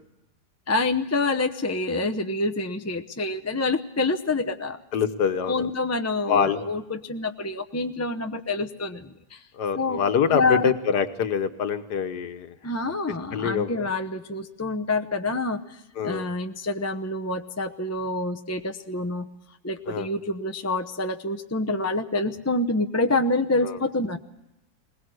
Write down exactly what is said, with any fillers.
ఆ! ఇంట్లో వాళ్ళకి చెయ్ రీల్స్ ఏమి షేర్ చేయరు కానీ వాళ్ళకి తెలుస్తది కదా! తెలుస్తది. అవును. ఫోన్‌తో మనం వాళ్ళు కూర్చున్నప్పుడు ఒకే ఇంట్లో ఉన్నప్పుడు తెలుస్తుందండి. సో, అవును. వాళ్ళు గూడా ఇలా అప్‌డేట్ అయిపోయారు యాక్చువల్‌గా చెప్పాలంటే ఈ ఆ! డిజిటల్ అంటే యుగంలో. వాళ్ళు చూస్తూ ఉంటారు కదా! ఆ! ఆహ్, ఇన్‌స్టాగ్రామ్‌లు, వాట్సాప్‌లు, స్టేటస్‌లును లేకపోతే ఆ! యూట్యూబ్‌లో షార్ట్స్ అలా చూస్తూ ఉంటారు. వాళ్ళకి తెలుస్తూ ఉంటుంది. ఇప్పుడైతే అందరికి అవును. తెలిసిపోతుందండి.